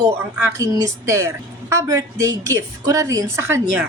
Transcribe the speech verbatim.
o ang aking mister, a birthday gift ko na rin sa kanya.